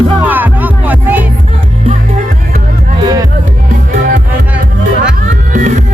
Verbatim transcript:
พ่อเนาะปวดที่